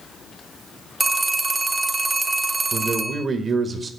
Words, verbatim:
When there we were years of